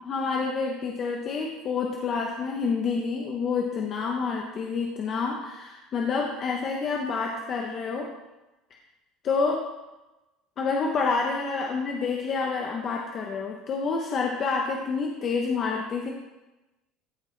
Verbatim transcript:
हमारी जो एक टीचर थी फोर्थ क्लास में हिंदी की, वो इतना मारती थी, इतना मतलब ऐसा है कि आप बात कर रहे हो तो अगर वो पढ़ा रहे हैं, अगर उन्हें देख लिया, अगर आप बात कर रहे हो तो वो सर पे आके इतनी तेज मारती थी।